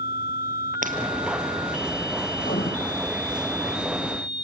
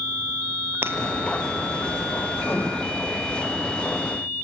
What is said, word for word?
(no speech)